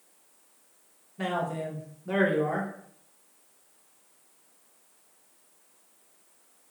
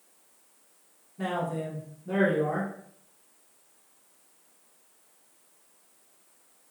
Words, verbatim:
Now then, there you are.